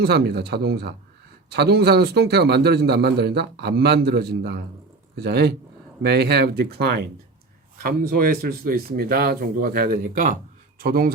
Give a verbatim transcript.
자동사입니다. 자동사. 자동사는 수동태가 만들어진다, 안 만들어진다? 안 만들어진다. 그죠? may have declined. 감소했을 수도 있습니다. 정도가 돼야 되니까 조동사